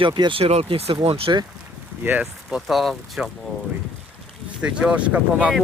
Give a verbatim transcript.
Pierwszy rolk nie chce włączy. Jest potomcio mój. Wstydzioszka po mamu.